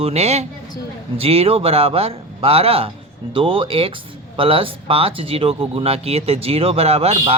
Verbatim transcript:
दूने zero बराबर बारह, दो एक्स प्लस पाँच जीरो को गुना किए तो जीरो बराबर